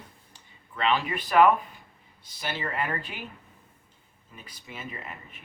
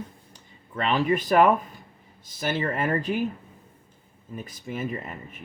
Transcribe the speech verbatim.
Ground yourself, center your energy, and expand your energy.